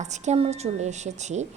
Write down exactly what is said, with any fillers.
আজকে আমরা চলে এসেছি